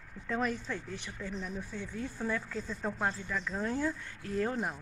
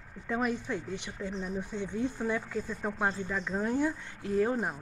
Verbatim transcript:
Então é isso aí, deixa eu terminar meu serviço, né? Porque vocês estão com a vida ganha e eu não.